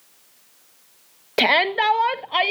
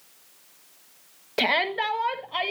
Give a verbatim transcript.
ten dollars? Are you